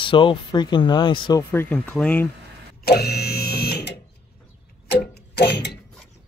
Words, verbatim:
So freaking nice, so freaking clean.